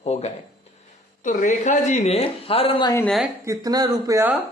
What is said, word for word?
हो गए। तो रेखा जी ने हर महीने कितना रुपया